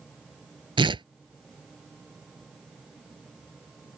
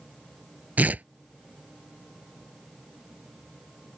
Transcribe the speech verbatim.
(no speech)